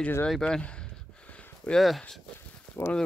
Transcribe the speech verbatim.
Ages, eh, Ben? Well, yeah, it's one of the